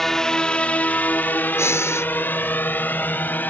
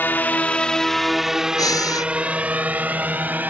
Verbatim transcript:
(no speech)